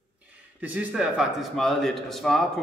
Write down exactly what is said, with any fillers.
Det sidste er faktisk meget let at svare på.